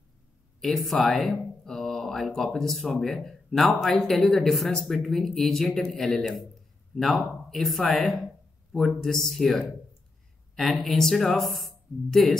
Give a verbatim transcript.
If I, uh, I'll copy this from here. Now I'll tell you the difference between agent and L L M. Now if I put this here and instead of this